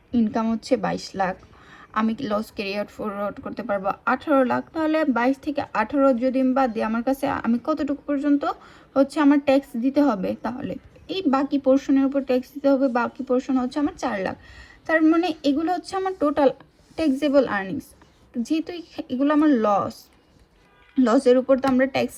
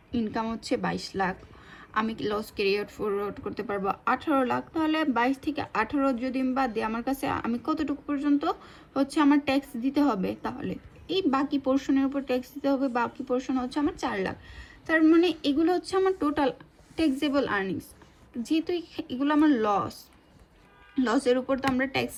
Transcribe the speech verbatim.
Income হচ্ছে বাইশ লাখ, আমি লস ক্যারিয়ার ফরওয়ার্ড করতে পারবো আঠারো লাখ, তাহলে বাইশ থেকে আঠারো যদি আমি বাদ দিই আমার কাছে আমি কতটুকু পর্যন্ত হচ্ছে আমার ট্যাক্স দিতে হবে, তাহলে এই বাকি পোর্শনের উপর ট্যাক্স দিতে হবে, বাকি পোর্শন হচ্ছে আমার চার লাখ। তার মানে এগুলো হচ্ছে আমার টোটাল ট্যাক্সেবল আর্নিংস। যেহেতু এগুলো আমার লস, লসের উপর তো আমরা ট্যাক্স